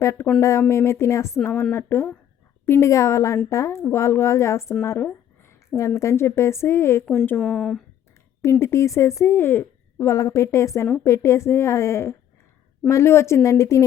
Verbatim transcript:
పెట్టకుండా మేమే తినేస్తున్నాం అన్నట్టు పిండి కావాలంట గోల గోల చేస్తున్నారు. అందుకని చెప్పేసి కొంచెం పిండి తీసేసి వాళ్ళకి పెట్టేసాను. పెట్టేసి మళ్ళీ వచ్చిందండి తిని